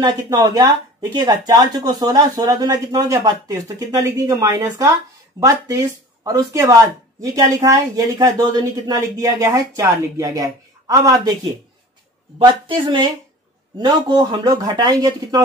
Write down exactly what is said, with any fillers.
दुना कितना हो गया, देखिएगा चार चौको सोलह, सोलह दुना कितना हो गया बत्तीस, तो कितना लिख देंगे माइनस का बत्तीस। और उसके बाद ये क्या लिखा है, ये लिखा है दो दूनी कितना लिख दिया गया है, चार लिख दिया गया है। अब आप देखिए बत्तीस में नौ को हम लोग घटाएंगे तो कितना